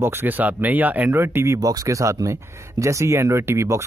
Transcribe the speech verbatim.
box के साथ में या एंड्रॉयड टीवी बॉक्स के साथ में, जैसे ये एंड्रॉयड टीवी बॉक्स